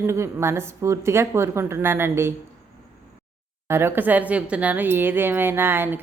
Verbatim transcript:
మనస్ఫూర్తిగా కోరుకుంటున్నానండి. మరొకసారి చెబుతున్నాను, ఏదేమైనా ఆయన